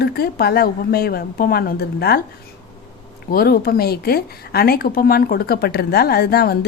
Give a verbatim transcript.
ஒன்றுக்கு பல உபமை உபமான் வந்திருந்தால், ஒரு உபமைக்கு அநேக உபமான் கொடுக்கப்பட்டிருந்தால் அதுதான் வந்து